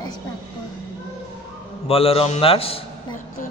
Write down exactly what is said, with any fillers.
Balaram Das.